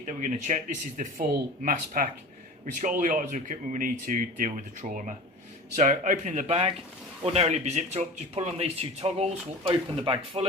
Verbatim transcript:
Then we're going to check. This is the full mass pack, which has got all the items of equipment we need to deal with the trauma. So opening the bag, ordinarily be zipped up, just pull on these two toggles, will open the bag fully.